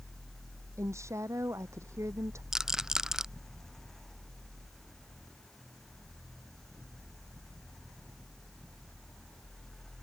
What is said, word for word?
In shadow, I could hear them t-